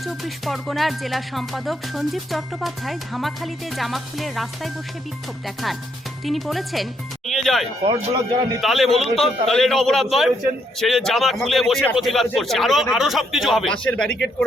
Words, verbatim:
চব্বিশ পরগনার জেলা সম্পাদক সঞ্জীব চট্টোপাধ্যায় ধামাখালীতে জামা খুলে রাস্তায় বসে বিক্ষোভ দেখান। তিনি বলেছেন, নিয়ে যায় তাহলে বলুন তো, তাহলে এটা অপরাধ নয়? সে জামা খুলে বসে প্রতিবাদ করছে, আরো আরো সবকিছু হবে।